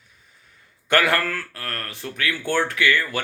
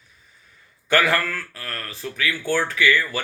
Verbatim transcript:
कल हम supreme court के